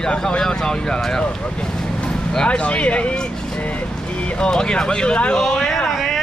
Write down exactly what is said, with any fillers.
靠腰招伊啦，来啊！来四个一，诶，一二，我给啦，我给啦，六个。